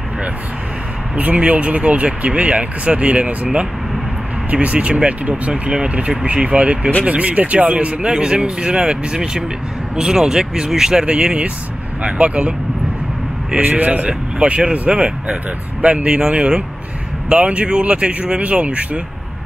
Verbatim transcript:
Evet. Uzun bir yolculuk olacak gibi. Yani kısa değil en azından. Kimisi için belki doksan kilometre çok bir şey ifade etmiyordur da bisiklet camiasında bizim bizim evet bizim için uzun olacak. Biz bu işlerde yeniyiz. Aynen. Bakalım. Başaracağız ee, Başarırız değil mi? Evet evet. Ben de inanıyorum. Daha önce bir Urla tecrübemiz olmuştu.